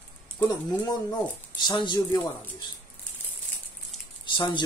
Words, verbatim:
この無言のさんじゅうびょうかんなんです。さんじゅう